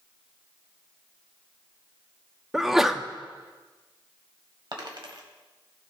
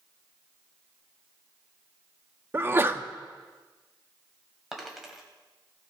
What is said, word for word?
(no speech)